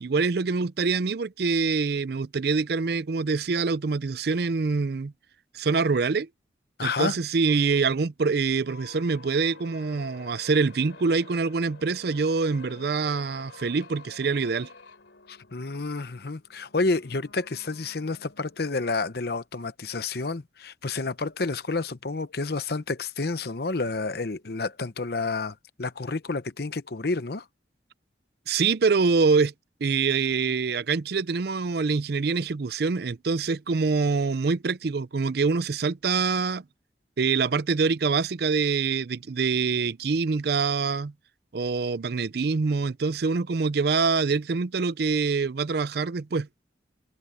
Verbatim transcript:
Igual es lo que me gustaría a mí porque me gustaría dedicarme, como te decía, a la automatización en zonas rurales. Ajá. Entonces, si algún pro- eh, profesor me puede como hacer el vínculo ahí con alguna empresa, yo en verdad feliz porque sería lo ideal. Mm, ujú. Oye, y ahorita que estás diciendo esta parte de la, de la automatización, pues en la parte de la escuela supongo que es bastante extenso, ¿no? La, el, la, tanto la, la currícula que tienen que cubrir, ¿no? Sí, pero es- eh, acá en Chile tenemos la ingeniería en ejecución, entonces como muy práctico, como que uno se salta eh, la parte teórica básica de, de- de química o magnetismo, entonces uno como que va directamente a lo que va a trabajar después.